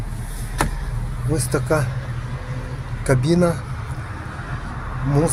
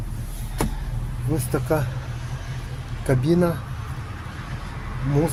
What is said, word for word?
Ось така кабіна